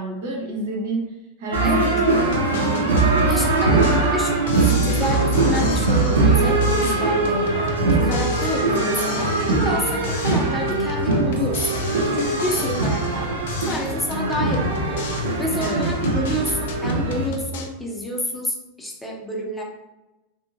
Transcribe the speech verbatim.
vardır. İzlediğin herhangi bir yaşamda çok düşündüğümüz güzel filmlerde şöyle güzel kuruluşlar da oluyor. Bir karakter oluyoruz. Bu da aslında bir karakterde kendini buluyorsun. Çünkü bir sürü karakter var. Bir tanesi sana daha yakın oluyor. Ve sonra hem görüyorsun hem duyuyorsun, izliyorsunuz işte bölümler.